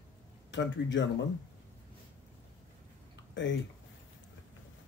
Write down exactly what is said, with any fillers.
country gentleman, a